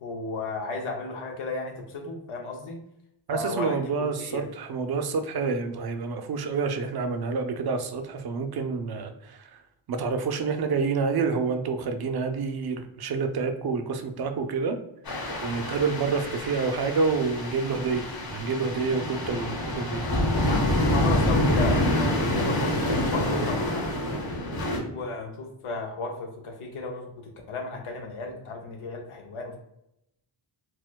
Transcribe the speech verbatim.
وعايز اعمل له حاجه كده يعني تبسطه، فاهم قصدي؟ حاسس فولا موضوع اجيبه هديه. السطح موضوع السطح هيبقى هيبقى مقفوش قوي، عشان احنا عملنا له قبل كده على السطح، فممكن آه، ما تعرفوش ان احنا جايين عادي، اللي هو انتوا خارجين عادي الشله بتاعتكم والقسم بتاعكم وكده، ونتقابل بره في كافيه او حاجه ونجيب له هديه، نجيب له هديه وتورته والحاجات دي. خلاص لو كده نظبط الموضوع ونشوف حوار في في كافيه كده ونظبط الكلام. انا هكلم العيال، انت عارف ان في عيال في حلوان